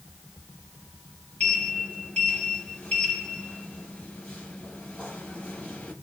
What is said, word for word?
(no speech)